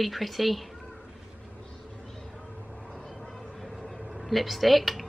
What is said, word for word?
Really pretty lipstick.